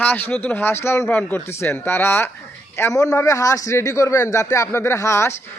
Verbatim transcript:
হাঁস নতুন হাঁস লালন পালন করতেছেন তারা এমনভাবে হাঁস রেডি করবেন যাতে আপনাদের হাঁস